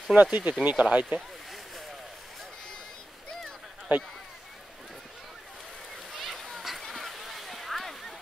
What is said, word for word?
砂ついててもいいから履いて。はい。